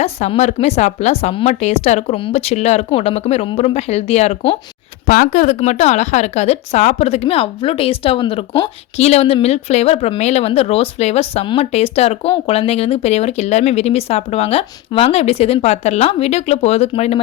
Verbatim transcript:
சம்மருக்குமே சாப்பிடலாம். செம்ம டேஸ்ட்டாக இருக்கும், ரொம்ப சில்லாக இருக்கும், உடம்புக்குமே ரொம்ப ரொம்ப ஹெல்த்தியாக இருக்கும். பார்க்குறதுக்கு மட்டும் அழகாக இருக்காது, சாப்பிட்றதுக்குமே அவ்வளோ டேஸ்ட்டாக வந்துருக்கும். கீழே வந்து மில்க் ஃப்ளேவர், அப்புறம் மேலே வந்து ரோஸ் ஃப்ளேவர், செம்ம டேஸ்ட்டாக இருக்கும். குழந்தைங்கலேருந்து பெரியவருக்கு எல்லாருமே விரும்பி சாப்பிடுவாங்க. வாங்க எப்படி செய்யுதுன்னு பார்த்துடலாம். வீடியோக்குள்ளே போகிறதுக்கு முன்னாடி நம்ம